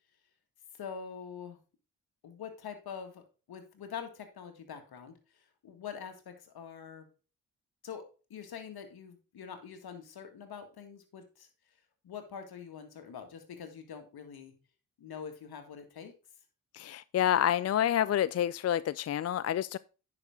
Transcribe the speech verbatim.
So, what type of with without a technology background, what aspects are so you're saying that you you're not you're just uncertain about things? What what parts are you uncertain about? Just because you don't really know if you have what it takes? Yeah, I know I have what it takes for, like, the channel, I just don't